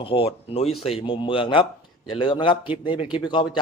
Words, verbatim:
โหดนุ้ยสี่มุมเมืองนะครับอย่าลืมนะครับคลิปนี้เป็นคลิปวิเคราะห์วิจารณ์